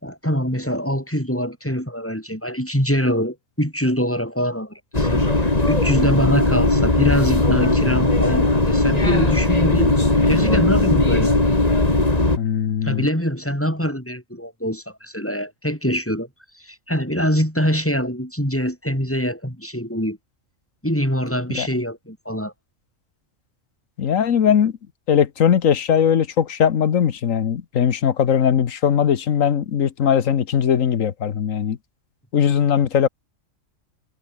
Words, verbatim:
Ha, tamam, mesela altı yüz dolar bir telefona vereceğim. Hani ikinci el alırım. üç yüz dolara falan alırım desem. üç yüz de bana kalsa birazcık daha kiram desem diye düşününce gerçekten ne yapayım böyle? Ha, Hmm, bilemiyorum, sen ne yapardın benim durumumda olsam mesela yani. Tek yaşıyorum. Hani birazcık daha şey alayım. İkinci el temize yakın bir şey bulayım. Gideyim oradan bir ya, şey yapayım falan. yani ben elektronik eşyayı öyle çok şey yapmadığım için yani benim için o kadar önemli bir şey olmadığı için ben büyük ihtimalle senin ikinci dediğin gibi yapardım yani. Ucuzundan bir telefon.